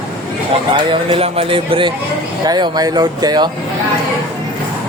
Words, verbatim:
Ayaw nilang malibre. Kayo, may load kayo?